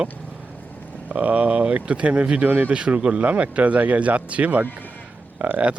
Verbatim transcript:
একটু থেমে ভিডিও নিতে শুরু করলাম। একটা জায়গায় যাচ্ছি, বাট এত